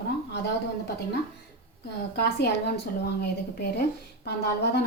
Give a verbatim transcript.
அதாவது வந்து பார்த்திங்கன்னா காசி அல்வான்னு சொல்லுவாங்க இதுக்கு பேர். இப்போ அந்த அல்வா தான்